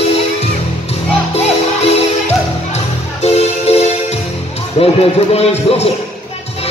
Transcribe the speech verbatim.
Go for it, boys, block it.